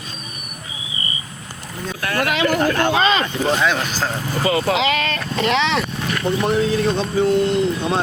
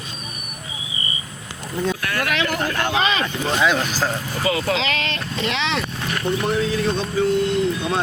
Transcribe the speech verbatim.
Marami mo ito ka! Upo, upo. Eh, ayan. Huwag manginginig yung kamay.